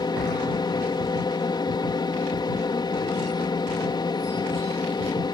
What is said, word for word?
(no speech)